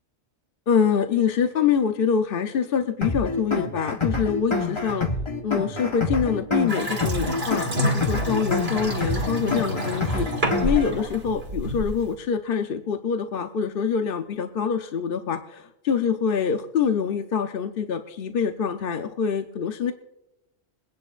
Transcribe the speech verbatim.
嗯，饮食方面我觉得我还是算是比较注意的吧，就是我饮食上，嗯，是会尽量的避免这种油炸的，比如说高油、高盐、高热量的东西。因为有的时候，比如说如果我吃的碳水过多的话，或者说热量比较高的食物的话，就是会更容易造成这个疲惫的状态，会可能是那